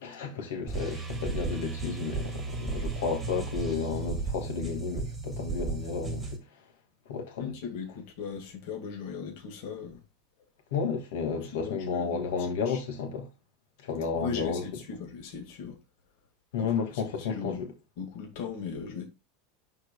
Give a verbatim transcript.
C'est très possible, ça, je ne ferais pas dire de bêtises, mais euh, je crois pas qu'un homme force ait gagné, mais je ne vais pas t'induire en erreur non plus, pour être honnête. Ok, bah écoute, bah, super, bah, je vais regarder tout ça. euh, Ouais, c'est, euh, de toute Ça façon, va, je vais on aller voir Roland ce Garros, match. c'est sympa. Tu regardes Roland Ouais, j'ai Garros. essayé de suivre, je vais essayer de suivre. Ouais, moi, de toute C'est façon, pas si je pense que j'aurai je vais. beaucoup le temps, mais euh, je vais